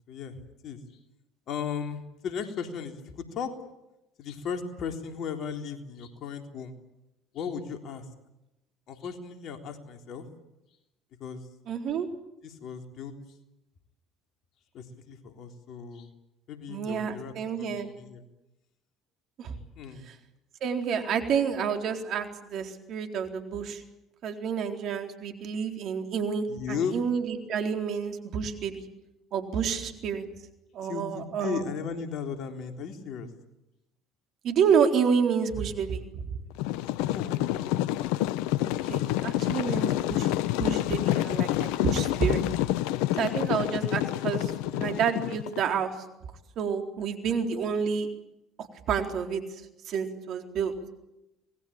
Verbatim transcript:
So yeah, it is. Um, so the next question is: if you could talk to the first person who ever lived in your current home, what would you ask? Unfortunately, I'll ask myself because Mm-hmm. this was built specifically for us. So maybe there will be a Yeah, right same answer for me here. here. Hmm. Same here. I think I'll just ask the spirit of the bush because we Nigerians we believe in Iwi, and Yup. Iwi literally means bush baby or bush spirit. Till Or today, I um, never knew that's what that meant. Are you serious? you didn't know Iwi means bush baby? No. Okay, it actually means bush bush baby and like bush spirit. So I think I'll just ask because my dad built the house, so we've been the only occupant of it since it was built.